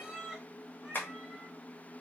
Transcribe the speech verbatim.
(no speech)